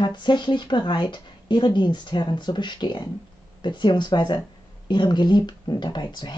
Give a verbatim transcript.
tatsächlich bereit, ihre Dienstherren zu bestehlen, beziehungsweise ihrem Geliebten dabei zu helfen.